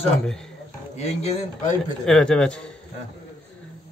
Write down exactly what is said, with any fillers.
Hasan Bey. Yengenin kayınpederi. Evet evet. Heh.